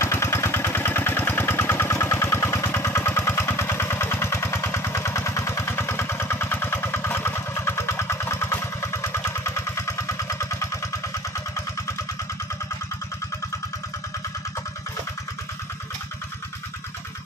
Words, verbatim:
(no speech)